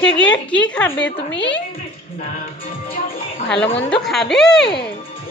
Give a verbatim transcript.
গিয়ে কি খাবে তুমি? ভালো মন্দ খাবে?